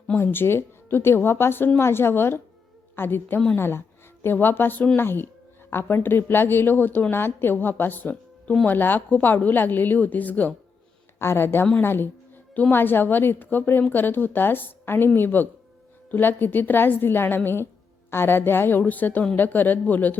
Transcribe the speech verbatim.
म्हणजे तू तेव्हापासून माझ्यावर? आदित्य म्हणाला, तेव्हापासून नाही, आपण ट्रिपला गेलो होतो ना तेव्हापासून. तू मला खूप आवडू लागलेली होतीस ग. आराध्या म्हणाली, तू माझ्यावर इतकं प्रेम करत होतास आणि मी बघ, तुला किती त्रास दिला ना मी. आराध्या एवढूसं तोंड करत बोलत होती.